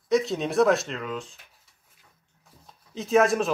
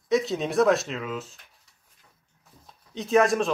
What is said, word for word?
Etkinliğimize başlıyoruz. İhtiyacımız